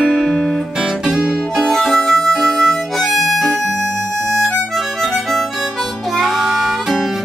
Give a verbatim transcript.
(no speech)